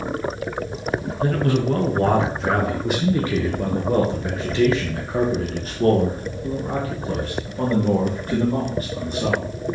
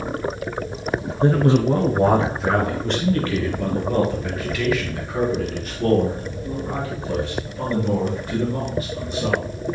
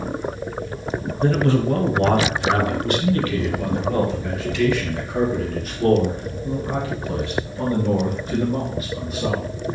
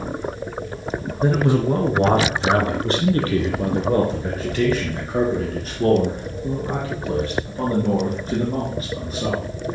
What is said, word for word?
Then it was a well-watered valley, which indicated by the wealth of vegetation that carpeted its floor, or rocky cliffs on the north to the mountains on the south.